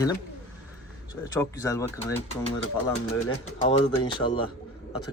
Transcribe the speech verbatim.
Şöyle çok güzel bakın renk tonları falan böyle. Havada da inşallah